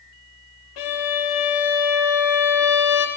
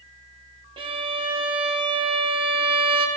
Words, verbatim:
(no speech)